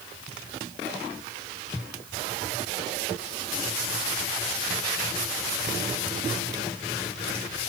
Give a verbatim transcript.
(no speech)